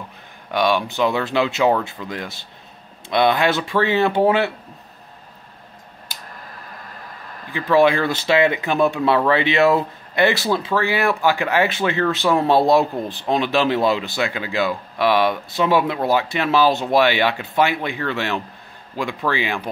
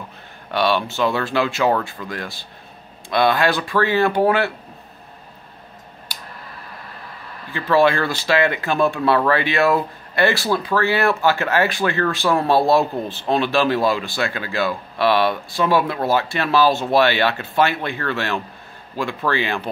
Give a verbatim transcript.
Um, so there's no charge for this. Uh, has a preamp on it. You could probably hear the static come up in my radio. Excellent preamp. I could actually hear some of my locals on a dummy load a second ago. Uh, some of them that were like ten miles away, I could faintly hear them with a preamp on.